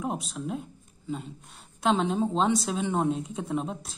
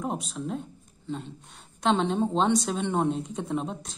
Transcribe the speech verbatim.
option रे नहीं ता माने हम वन सेवन न नहीं कि केतना बा थ्री